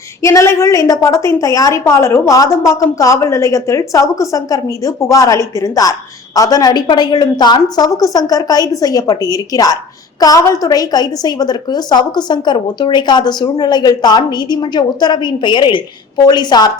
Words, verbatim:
இந்நிலையில் இந்த படத்தின் தயாரிப்பாளரும் ஆதம்பாக்கம் காவல் நிலையத்தில் சவுக்கு சங்கர் மீது புகார் அளித்திருந்தார். அதன் அடிப்படையிலும் தான் சவுக்கு சங்கர் கைது செய்யப்பட்டு இருக்கிறார். காவல்துறை கைது செய்வதற்கு சவுக்கு சங்கர் ஒத்துழைக்காத சூழ்நிலையில் தான் நீதிமன்ற உத்தரவின் பெயரில் போலீசார்